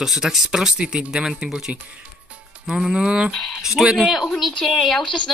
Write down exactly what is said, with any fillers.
To jsou tak sprostý ty dementní boči. No, no, no, no. Ještě tu jednu. Ohníte, já už se